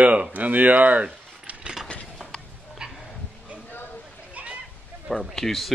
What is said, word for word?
In the yard. Barbecue soup.